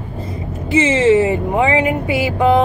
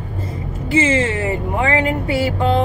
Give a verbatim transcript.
Good morning, people.